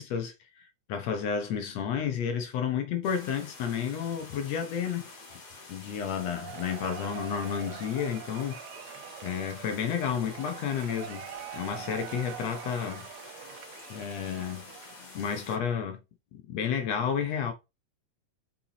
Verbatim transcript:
Para fazer as missões e eles foram muito importantes também no pro dia D, né? O dia lá da, da invasão na Normandia, então é, foi bem legal, muito bacana mesmo. É uma série que retrata é, uma história bem legal e real.